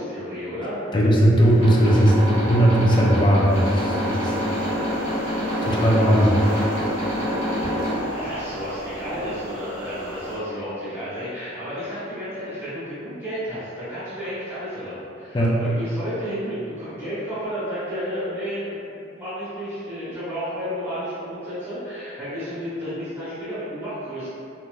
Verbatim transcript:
dari situ sudah bisa dipakai. Dann kannst du dir eigentlich alles erlauben. Ja. Dann gehst heute hin mit 'nem Ko Geldkoffer, dann sagt der: „Äh, ne, mache ich nicht, äh, ich habe Rauchererlaubnis, alles gut und so." Dann gehst du die das nächsten Tag später mit 'nem noch größeren